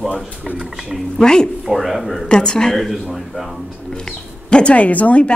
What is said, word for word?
logically change right. forever. That's right. Marriage is only bound to this. That's right. It's only bound